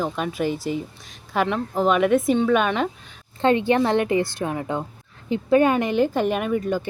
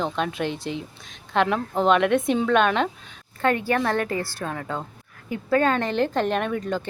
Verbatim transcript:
നോക്കാൻ ട്രൈ ചെയ്യും. കാരണം വളരെ സിമ്പിളാണ്, കഴിക്കാൻ നല്ല ടേസ്റ്റുമാണ് കേട്ടോ. ഇപ്പോഴാണെങ്കിൽ കല്യാണ വീട്ടിലൊക്കെ